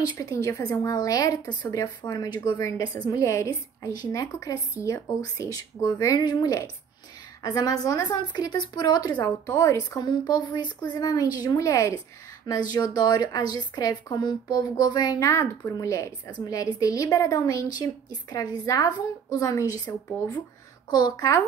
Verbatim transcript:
A gente pretendia fazer um alerta sobre a forma de governo dessas mulheres, a ginecocracia, ou seja, governo de mulheres. As Amazonas são descritas por outros autores como um povo exclusivamente de mulheres, mas Diodoro as descreve como um povo governado por mulheres. As mulheres deliberadamente escravizavam os homens de seu povo, colocavam